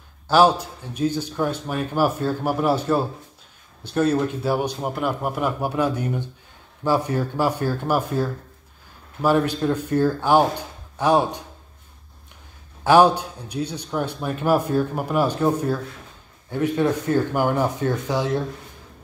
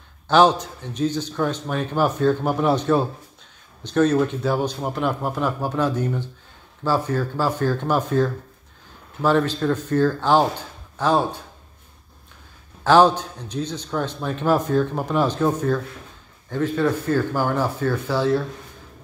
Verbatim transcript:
Out in Jesus Christ's mighty name. Come out, fear. Come up and out. Let's go. Let's go, you wicked devils. Come up and out. Come up and out. Come up and out, demons. Come out, fear. Come out, fear. Come out, fear. Come out, every spirit of fear. Out. Out. Out in Jesus Christ's mighty name. Come out, fear. Come up and out. Let's go, fear. Every spirit of fear. Come out right now. Fear of failure.